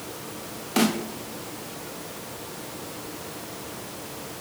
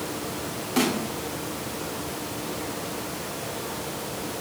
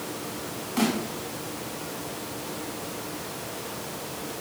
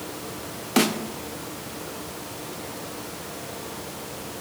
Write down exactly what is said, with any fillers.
(no speech)